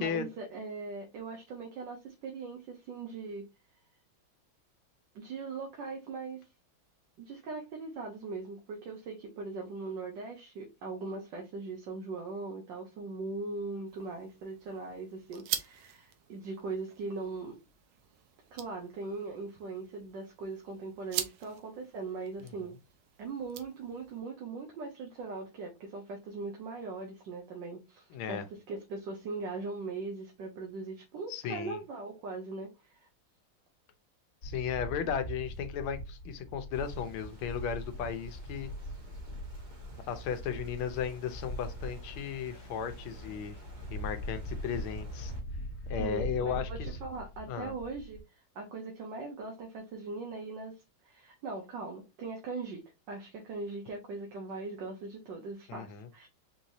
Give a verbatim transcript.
Mas é, eu acho também que a nossa experiência, assim, de, de locais mais descaracterizados mesmo. Porque eu sei que, por exemplo, no Nordeste, algumas festas de São João e tal são muito mais tradicionais, assim, de coisas que não... Claro, tem influência das coisas contemporâneas que estão acontecendo, mas, assim, é muito, muito, muito, muito mais tradicional do que é, porque são festas muito maiores, né, também. É, Festas que as pessoas se engajam meses pra produzir, tipo um sim, carnaval quase, né? sim, é verdade. A gente tem que levar isso em consideração mesmo. Tem lugares do país que as festas juninas ainda são bastante fortes e, e marcantes e presentes. Sim, É, eu mas eu acho vou que te isso. falar, até Ah, hoje, a coisa que eu mais gosto em festa junina é ir nas... Não, calma, tem a canjica. Acho que a canjica é a coisa que eu mais gosto de todas, fácil. uhum.